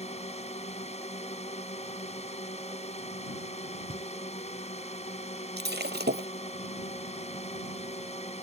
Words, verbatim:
(no speech)